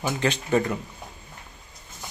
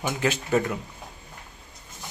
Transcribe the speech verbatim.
on guest bedroom.